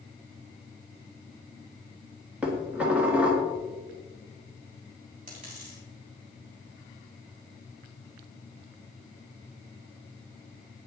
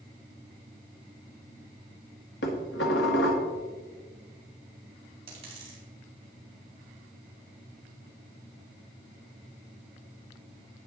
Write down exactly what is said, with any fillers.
(no speech)